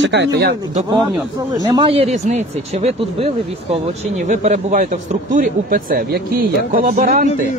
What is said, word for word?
Чекайте, я доповню. Немає різниці, чи ви тут били військово, чи ні. Ви перебуваєте в структурі УПЦ, в якій є колаборанти,